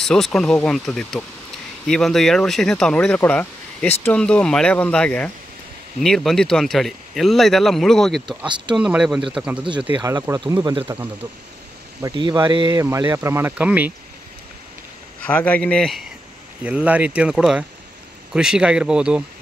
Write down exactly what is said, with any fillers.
ಸೋಸ್ಕೊಂಡು ಹೋಗುವಂಥದ್ದಿತ್ತು. ಈ ಒಂದು ಎರಡು ವರ್ಷದಿಂದ ತಾವು ನೋಡಿದರೆ ಕೂಡ ಎಷ್ಟೊಂದು ಮಳೆ ಬಂದಾಗೆ ನೀರು ಬಂದಿತ್ತು ಅಂಥೇಳಿ ಎಲ್ಲ ಇದೆಲ್ಲ ಮುಳುಗೋಗಿತ್ತು. ಅಷ್ಟೊಂದು ಮಳೆ ಬಂದಿರತಕ್ಕಂಥದ್ದು, ಜೊತೆಗೆ ಹಳ್ಳ ಕೂಡ ತುಂಬಿ ಬಂದಿರತಕ್ಕಂಥದ್ದು. ಬಟ್ ಈ ಬಾರಿ ಮಳೆಯ ಪ್ರಮಾಣ ಕಮ್ಮಿ, ಹಾಗಾಗಿಯೇ ಎಲ್ಲ ರೀತಿಯಿಂದ ಕೂಡ ಕೃಷಿಗಾಗಿರ್ಬೋದು,